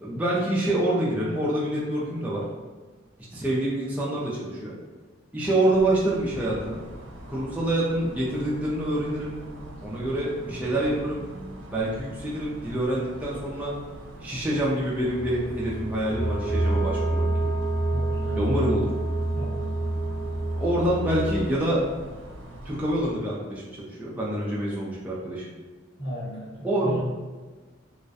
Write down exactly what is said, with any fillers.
Belki işe orada girerim. Orada bir network'üm de var. İşte sevdiğim insanlar da çalışıyor. İşe orada başlarım, iş hayatına. Kurumsal hayatın getirdiklerini öğrenirim. Ona göre bir şeyler yaparım. Belki yükselirim. Dili öğrendikten sonra Şişecam gibi benim bir hedefim, hayalim var. Şişecam'a başvurmak. Ya umarım olur. Oradan belki ya da Türk Hava Yolları'nda bir arkadaşım çalışıyor. Benden önce mezun olmuş bir arkadaşım. Aynen. O